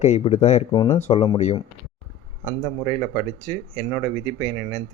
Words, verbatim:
இப்படி தான் இருக்கும்னு சொல்ல முடியும். அந்த முறையில் படித்து என்னோடய விதிப்பயன் என்னன்னு